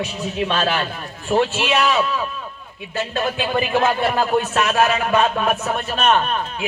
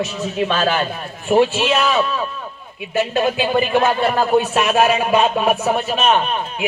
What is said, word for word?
जी महाराज, सोचिए आप कि दंडवती परिक्रमा करना कोई साधारण बात मत समझना।